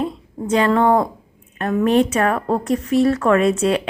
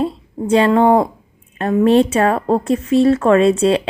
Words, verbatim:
যেন মেয়েটা okay fill করে যে